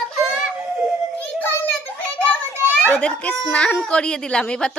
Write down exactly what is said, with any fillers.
ওদেরকে স্নান করিয়ে দিলাম, এবার